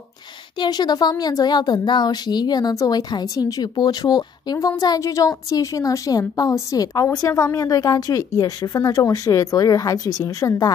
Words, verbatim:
电视的方面则要等到十一月呢作为台庆剧播出。林峰在剧中继续呢饰演爆戏，而无线方面对该剧也十分的重视，昨日还举行盛大